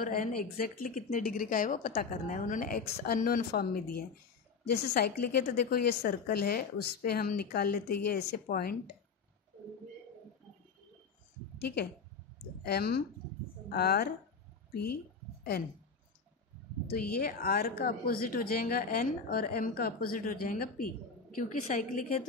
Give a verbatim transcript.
और N exactly कितने degree का है वो पता करना है। उन्होंने एक्स अननोन फॉर्म में दिए हैं। जैसे साइक्लिक है तो देखो ये सर्कल है, उस पर हम निकाल लेते ये ऐसे पॉइंट, ठीक है, एम आर पी एन, तो ये आर का अपोजिट हो जाएगा एन और एम का अपोजिट हो जाएगा पी, क्योंकि साइक्लिक है तो